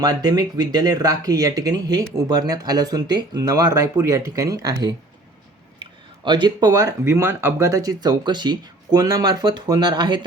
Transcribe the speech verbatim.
माध्यमिक विद्यालय राखी या ठिकाणी हे उभारण्यात आले असून ते नवा रायपूर या ठिकाणी आहे. अजित पवार विमान अपघाताची चौकशी कोणामार्फत होणार आहे?